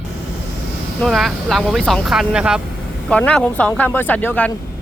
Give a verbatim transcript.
นู่นนะหลังผมมีสองคันนะครับก่อนหน้าผมสองคันบริษัทเดียวกัน